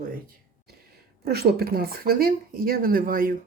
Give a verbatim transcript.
Пройшло п'ятнадцять хвилин і я виливаю